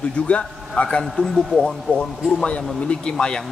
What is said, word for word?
Itu juga akan tumbuh pohon-pohon kurma yang memiliki mayang